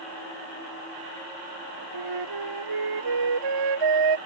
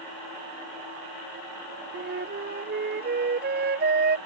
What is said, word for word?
(no speech)